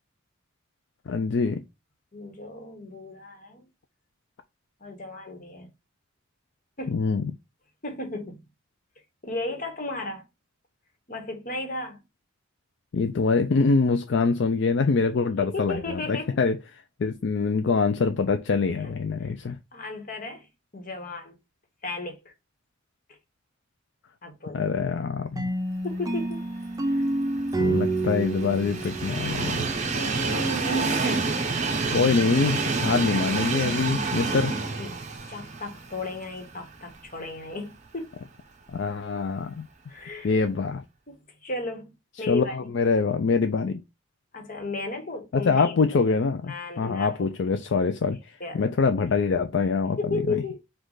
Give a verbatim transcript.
हाँ जी। जो बूढ़ा है और जवान भी है। हम्म। यही था तुम्हारा? बस इतना ही था? ये तुम्हारी मुस्कान सुन के ना मेरे को डर सा लग रहा था कि यार इस इनको आंसर पता चल ही है कहीं ना कहीं से। आंसर है जवान, सैनिक। अब बोलो। अरे यार, लगता है इस बार भी पिटने वाला है। कोई नहीं, हार नहीं मानेंगे अभी मित्र। जब तक तोड़ेंगे नहीं तब तक छोड़ेंगे नहीं। हाँ, ये बात। चलो मेरी चलो अब बारी। मेरे मेरी बारी। अच्छा मैंने पूछ अच्छा तुमने आप ही पूछा पूछोगे ना? ना? हाँ हाँ, मैं आप पूछूंगी। पूछोगे, सॉरी सॉरी। ठीक है। मैं थोड़ा भटक ही जाता हूँ यहाँ और कभी कभी।